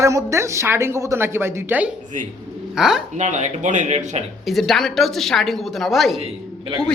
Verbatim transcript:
এর মধ্যে শার্ডিং কবুতর নাকি ভাই দুইটাই? জি। হ্যাঁ না না একটা বনের একটা শার্ডিং। এই যে ডানেরটা হচ্ছে শার্ডিং কবুতর না ভাই? খুবই